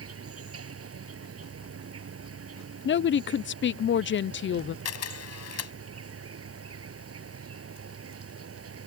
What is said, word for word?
Nobody could speak more genteel than...